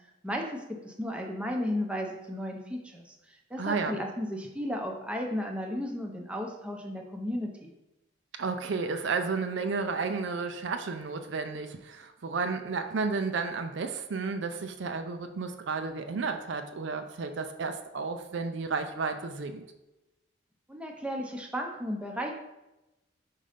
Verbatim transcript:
Meistens gibt es nur allgemeine Hinweise zu neuen Features. Ah Deshalb ja, verlassen sich viele auf eigene Analysen und den Austausch in der Community. okay, ist also eine Menge eigene Recherche notwendig. Woran merkt man denn dann am besten, dass sich der Algorithmus gerade geändert hat oder fällt das erst auf, wenn die Reichweite sinkt? Unerklärliche Schwankungen bei